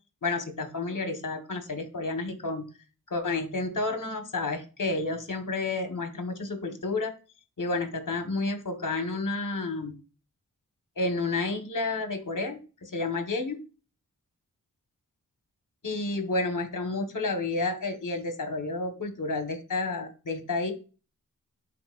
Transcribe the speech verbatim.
bueno, si estás familiarizada con las series coreanas y con, con este entorno, sabes que ellos siempre muestran mucho su cultura y bueno, está tan- muy enfocada en una, en una isla de Corea que se llama Jeju y bueno, muestra mucho la vida eh, y el desarrollo cultural de esta, de esta isla.